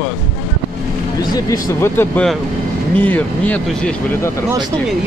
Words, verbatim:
Везде пишется вэ тэ бэ, МИР, нету здесь валидаторов. Ну, а таких. Что мне...